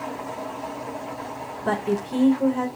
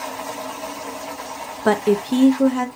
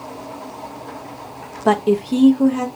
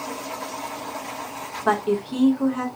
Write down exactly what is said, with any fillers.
But if he who hath